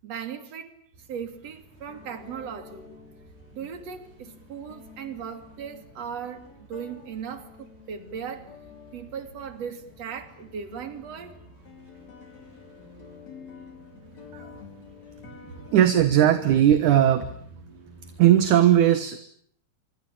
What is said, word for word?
Benefit safety from technology. Do you think schools and workplace are doing enough to prepare people for this tech-driven world? Yes, exactly. Uh, in some ways,